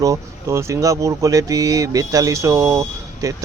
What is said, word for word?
તો Singapore quality બેતાલીસો